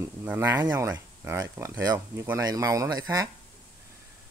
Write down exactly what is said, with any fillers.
là ná nhau này. Đấy, các bạn thấy không? Nhưng con này màu nó lại khác.